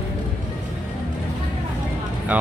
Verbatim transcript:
เอา